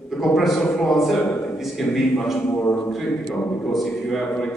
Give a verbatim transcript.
The compressor flow uncertainty, this can be much more critical because if you have, for